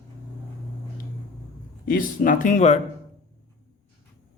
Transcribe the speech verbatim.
is nothing but